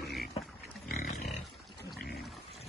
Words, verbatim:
(no speech)